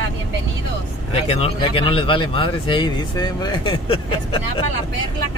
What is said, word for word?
Bienvenidos. De que, no, de que no les vale madre si ahí dice, hombre. Espinapa, La Perla.